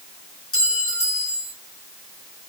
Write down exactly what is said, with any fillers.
(no speech)